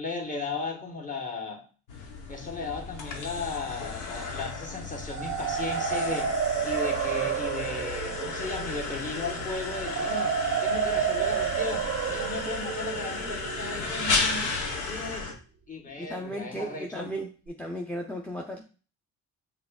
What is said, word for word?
le, le daba como la... Eso le daba también la, la, la esa sensación de impaciencia y de, y de que, y de, ¿cómo se llama? Y de peligro al juego, de que no, tengo que resolver la cuestión, no me puedo matar la granito. Y, y también que, y también, y también que no tengo que matar.